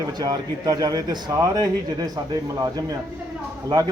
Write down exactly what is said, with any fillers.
ਵਿਚਾਰ ਕੀਤਾ ਜਾਵੇ ਤੇ ਸਾਰੇ ਹੀ ਜਿਹੜੇ ਸਾਡੇ ਮੁਲਾਜ਼ਮ ਆ ਅਲੱਗ